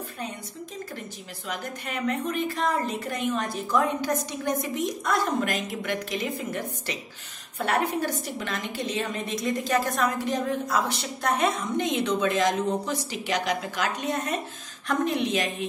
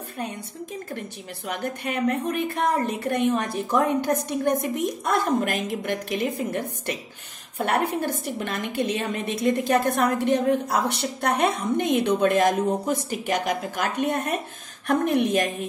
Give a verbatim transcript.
Friends, पुम्पकिन crunchy में स्वागत है। मैं हूँ रेखा और लेकर आई हूँ आज एक और इंटरेस्टिंग रेसिपी। आज हम बनाएंगे व्रत के लिए फिंगर स्टिक। फलारी फिंगर स्टिक बनाने के लिए हमने देख लेते क्या क्या सामग्री आवश्यकता है। हमने ये दो बड़े आलूओं को स्टिक के आकार में काट लिया है। हमने लिया है